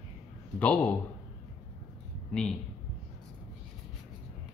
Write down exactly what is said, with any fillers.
double ni